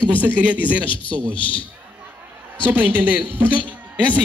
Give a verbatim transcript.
que você queria dizer às pessoas? Só para entender. Porque é assim.